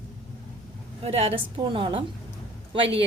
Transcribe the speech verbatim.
ഒരു അര സ്പൂണോളം വലിയ